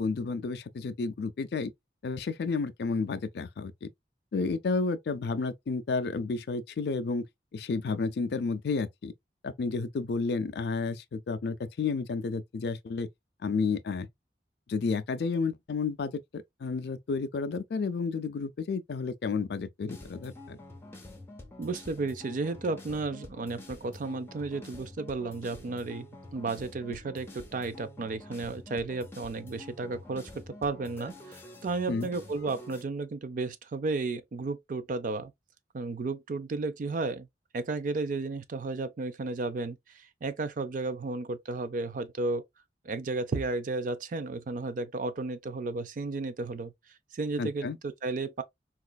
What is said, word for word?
বন্ধু-বান্ধবের সাথে যদি গ্রুপে যাই, তাহলে সেখানে আমার কেমন বাজেট রাখা উচিত? তো এটাও একটা ভাবনা চিন্তার বিষয় ছিল এবং সেই ভাবনা চিন্তার মধ্যেই আছি। আপনি যেহেতু বললেন, আ সেহেতু আপনার কাছেই আমি জানতে চাচ্ছি যে আসলে আমি আ যদি একা যাই আমার কেমন বাজেট আ তৈরি করা দরকার এবং যদি গ্রুপে যাই তাহলে কেমন বাজেট তৈরি করা দরকার? বুঝতে পেরেছি। যেহেতু আপনার মানে আপনার কথার মাধ্যমে যেহেতু বুঝতে পারলাম যে আপনার এই বাজেটের বিষয়টা একটু টাইট। আপনার এখানে চাইলেই আপনি অনেক বেশি টাকা খরচ করতে পারবেন না। তো আমি হুম, আপনাকে বলব আপনার জন্য কিন্তু বেস্ট হবে এই গ্রুপ ট্যুরটা দেওয়া। কারণ গ্রুপ ট্যুর দিলে কি হয়? একা গেলে যে জিনিসটা হয় যে আপনি ওইখানে যাবেন, একা সব জায়গা ভ্রমণ করতে হবে। হয়তো এক জায়গা থেকে আরেক জায়গায় যাচ্ছেন, ওইখানে হয়তো একটা অটো নিতে হলো বা সিএনজি নিতে হলো। সিএনজি থেকে আচ্ছা। তো চাইলেই পা